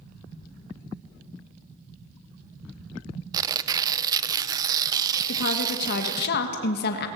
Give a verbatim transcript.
Deposit a charge of shot in some